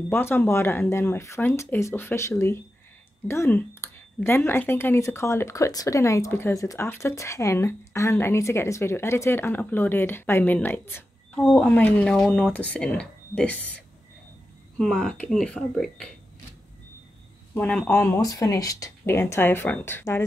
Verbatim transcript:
bottom border, and then my front is officially done. Then I think I need to call it quits for the night because it's after ten and I need to get this video edited and uploaded by midnight. How am I now noticing this mark in the fabric when I'm almost finished the entire front? That is